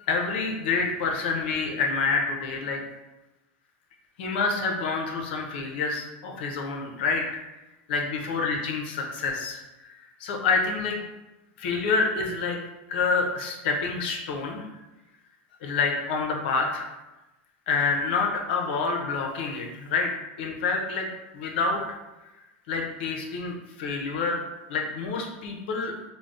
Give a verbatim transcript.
Every great person we admire today, like he must have gone through some failures of his own, right? Like before reaching success. So I think like failure is like a stepping stone, like on the path, and not a wall blocking it, right? In fact, like without like tasting failure, like most people